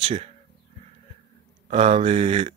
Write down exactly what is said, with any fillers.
ali